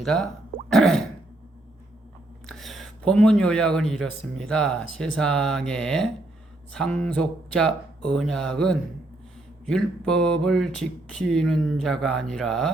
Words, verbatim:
본문 요약은 이렇습니다. 세상에 상속자 언약은 율법을 지키는 자가 아니라